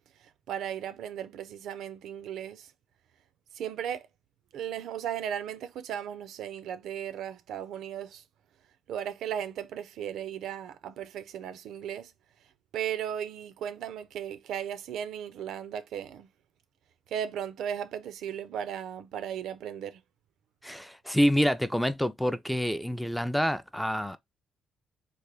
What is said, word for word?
para ir a aprender precisamente inglés. Siempre, o sea, generalmente escuchábamos, no sé, Inglaterra, Estados Unidos, lugares que la gente prefiere ir a, a perfeccionar su inglés. Pero, y cuéntame qué, qué hay así en Irlanda que, que de pronto es apetecible para, para ir a aprender. Sí, mira, te comento, porque en Irlanda, ah,